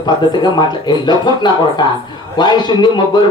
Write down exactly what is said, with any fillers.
పద్ధతిగా మాట్లా లఫుట్ నా కొడక వాయిస్ ఉంది మొబ్బరు